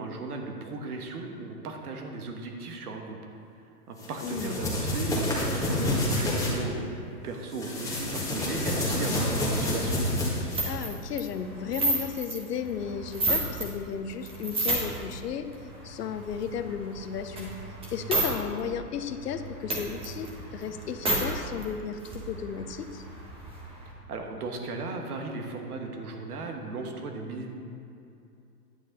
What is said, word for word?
Un journal de progression où nous partageons des objectifs sur un groupe. Un partenaire d'avancée, perso, partagé, Ah ok, j'aime vraiment bien ces idées, mais j'ai peur que ça devienne juste une case à cocher sans véritable motivation. Est-ce que tu as un moyen efficace pour que ces outils restent efficaces sans devenir trop automatiques? Alors dans ce cas-là, varie les formats de ton journal, lance-toi des mini